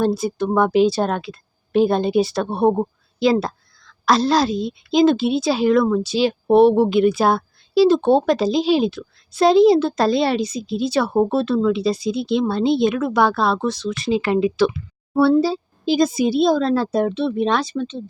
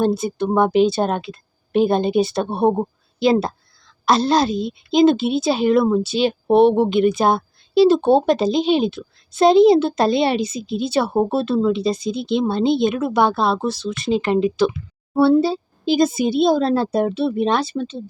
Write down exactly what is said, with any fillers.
ಮನ್ಸಿಗೆ ತುಂಬ ಬೇಜಾರಾಗಿದೆ, ಬೇಗ ಲಗೇಜ್ ತಗೋ ಹೋಗು ಎಂದ. ಅಲ್ಲ ರೀ ಎಂದು ಗಿರಿಜಾ ಹೇಳೋ ಮುಂಚೆ ಹೋಗು ಗಿರಿಜಾ ಎಂದು ಕೋಪದಲ್ಲಿ ಹೇಳಿದ್ರು. ಸರಿ ಎಂದು ತಲೆಯಾಡಿಸಿ ಗಿರಿಜಾ ಹೋಗೋದು ನೋಡಿದ ಸಿರಿಗೆ ಮನೆ ಎರಡು ಭಾಗ ಆಗೋ ಸೂಚನೆ ಕಂಡಿತ್ತು. ಮುಂದೆ ಈಗ ಸಿರಿ ಅವರನ್ನ ತಡೆದು ವಿರಾಜ್ ಮತ್ತು